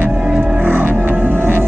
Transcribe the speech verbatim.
(no speech)